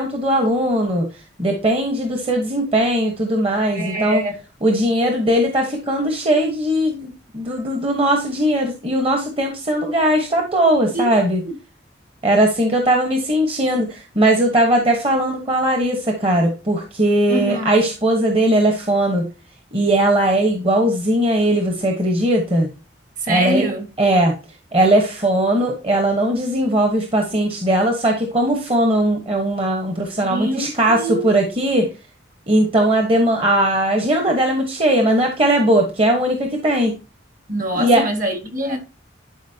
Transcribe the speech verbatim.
do aluno, depende do seu desempenho e tudo mais. É. Então, o dinheiro dele está ficando cheio de, do, do, do nosso dinheiro e o nosso tempo sendo gasto à toa, sabe? Era assim que eu tava me sentindo. Mas eu tava até falando com a Larissa, cara, porque uhum. a esposa dele, ela é fono e ela é igualzinha a ele, você acredita? Sério? Ela é, é. Ela é fono, ela não desenvolve os pacientes dela, só que como fono é, um, é uma, um profissional muito escasso por aqui, então a, dema, a agenda dela é muito cheia, mas não é porque ela é boa, porque é a única que tem. Nossa, a, mas aí é...